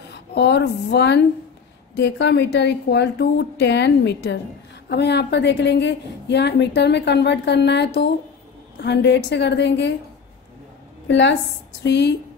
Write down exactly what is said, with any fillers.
और one decametre equal to ten metre. अब यहाँ पर देख लेंगे, यहाँ मीटर में कन्वर्ट करना है तो हंड्रेड से कर देंगे, प्लस थ्री